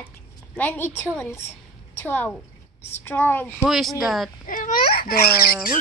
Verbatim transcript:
many tunes to a strong. Who is that? The who